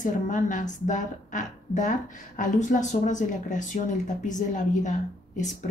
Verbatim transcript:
hermanas dar a, dar a luz las obras de la creación, el tapiz de la vida. Es